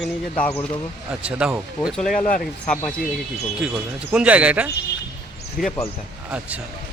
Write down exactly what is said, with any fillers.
নিয়ে দাহ করে দেবো। আচ্ছা দাহ ও চলে গেল আর সাপ বাঁচিয়ে রেখে কী করবো কী করবেন? আচ্ছা কোন জায়গা এটা? বিরে পলতা। আচ্ছা